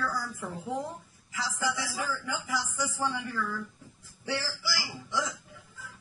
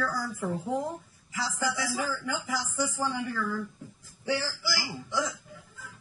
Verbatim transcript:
your arm through a hole. Pass that under. Nope, pass this one under your arm. There. Oh.